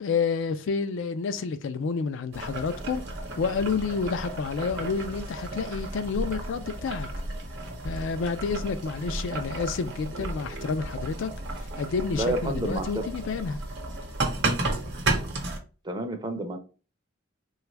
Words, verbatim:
في الناس اللي كلموني من عند حضراتكم وقالوا لي وضحكوا عليا وقالوا لي ان انت هتلاقي تاني يوم الرد بتاعك. بعد اذنك معلش انا اسف جدا مع احترامي لحضرتك، قدم لي شكوى دلوقتي واديني بيانها. تمام يا فندم.